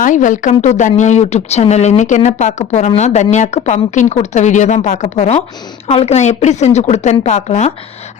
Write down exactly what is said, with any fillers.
Hi welcome to Dhanya YouTube channel. இன்றைக்கி என்ன பார்க்க போகிறோம்னா, தன்யாவுக்கு பம்கின் கொடுத்த வீடியோ தான் பார்க்க போகிறோம். அவளுக்கு நான் எப்படி செஞ்சு கொடுத்தேன்னு பார்க்கலாம்.